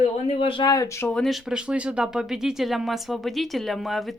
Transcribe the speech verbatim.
Вони вважають, що вони ж прийшли сюди победителями, освободителями, а в